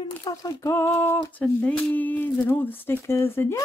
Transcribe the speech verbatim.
that I got and these and all the stickers and yeah.